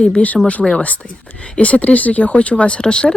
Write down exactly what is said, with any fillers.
і більше можливостей. І ще трішки я хочу вас розширити.